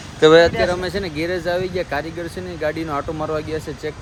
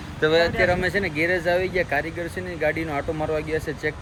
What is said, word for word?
તો હવે અત્યારે અમે છે ને ગેરેજ આવી ગયા, કારીગર છે ને ગાડીનો આટો મારવા ગયા છે ચેક